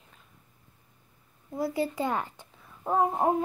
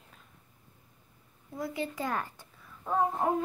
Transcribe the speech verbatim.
Look at that. Oh, oh